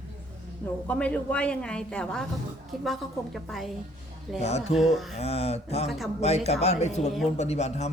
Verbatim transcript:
หนูก็ไม่รู้ว่ายังไงแต่ว่าก็คิดว่าเขาคงจะไปแล้ว สาธุ นะคะ อ่า ก็ ทำ ทำบุญ ไป ให้ กลับ เขา บ้าน ไป ไป สวด แล้ว มนต์ปฏิบัติธรรม